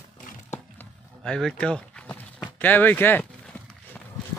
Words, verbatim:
Aí, Victor. Quer, vai, quer?